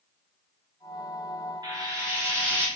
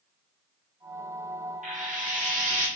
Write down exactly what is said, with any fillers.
(no speech)